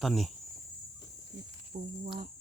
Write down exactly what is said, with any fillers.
ต้นนี้เห็ดปวก